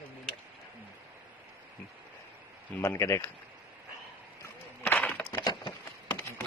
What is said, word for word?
มันก็ได้